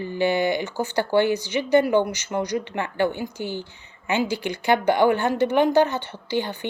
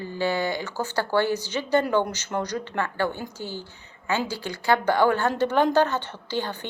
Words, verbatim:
ال- الكفتة كويس جدا. لو مش موجود مع لو انتي عندك الكب او الهاند بلندر هتحطيها فيه